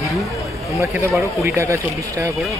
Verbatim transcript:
তোমরা খেতে পারো কুড়ি টাকা চল্লিশ টাকা করে।